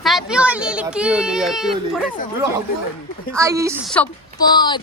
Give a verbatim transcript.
Happy Holy लिकी. आई शपथ.